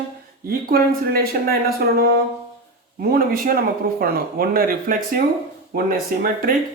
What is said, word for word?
Equivalence ரிலேஷன்னா என்ன சொல்லணும்? மூணு விஷயம் நம்ம ப்ரூஃப் பண்ணணும். ஒன்று ரிஃப்ளெக்சிவ், ஒன்று சிமெட்ரிக்,